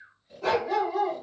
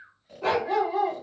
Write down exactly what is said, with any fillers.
(no speech)